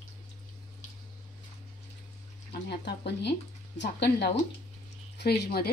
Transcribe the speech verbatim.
आणि आता आपण हे झाकण लावून फ्रीज मध्ये